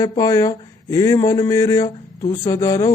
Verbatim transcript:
ਪਾਇਆ, ਏ ਮਨ ਮੇਰਿਆ ਤੂੰ ਸਦਾ ਰਹੋ